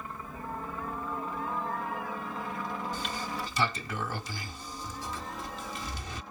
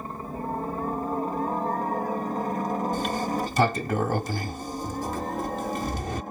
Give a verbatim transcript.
Pocket door opening.